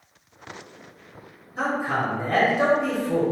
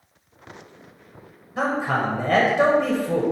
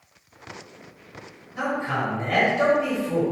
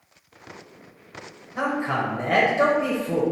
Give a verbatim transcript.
How come there? Don't be fooled.